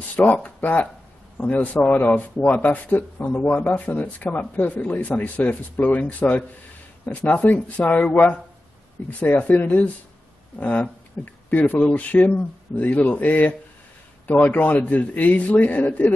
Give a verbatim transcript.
stock, but on the other side I've wire buffed it on the wire buff and it's come up perfectly. It's only surface bluing, so that's nothing. So uh, you can see how thin it is. Uh, a beautiful little shim. The little air die grinder did it easily, and it did